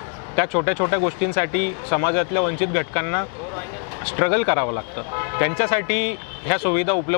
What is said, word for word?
त्या छोट्या छोट्या गोष्टींसाठी समाजातल्या वंचित घटकांना स्ट्रगल करावं लागतं. त्यांच्यासाठी ह्या सुविधा उपलब्ध